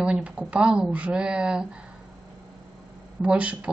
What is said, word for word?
его не покупала уже больше